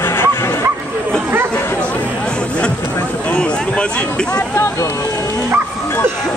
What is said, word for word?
Oh, c'est